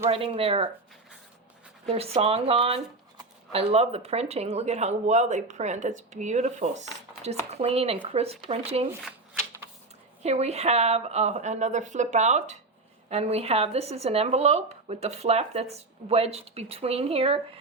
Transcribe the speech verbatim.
writing their their song on. I love the printing. Look at how well they print. That's beautiful. Just clean and crisp printing. Here we have uh, another flip out. And we have, this is an envelope with the flap that's wedged between here.